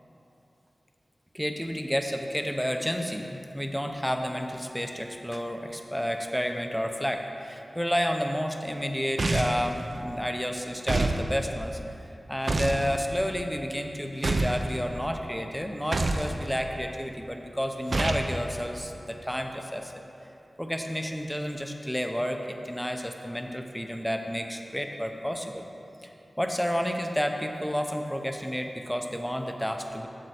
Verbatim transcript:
Creativity gets suffocated by urgency. We don't have the mental space to explore, exp- uh, experiment, or reflect. We rely on the most immediate um, ideas instead of the best ones. And uh, slowly we begin to believe that we are not creative, not because we lack creativity, but because we never give ourselves the time to assess it. Procrastination doesn't just delay work, it denies us the mental freedom that makes great work possible. What's ironic is that people often procrastinate because they want the task to be